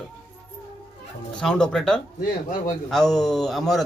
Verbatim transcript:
sound operator आउ आमर